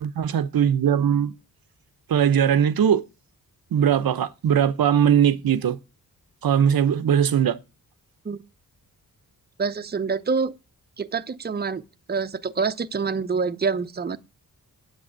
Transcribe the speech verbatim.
Satu jam pelajaran itu berapa Kak? Berapa menit gitu? Kalau misalnya bahasa Sunda. Bahasa Sunda tuh kita tuh cuman eh, satu kelas tuh cuman dua jam sama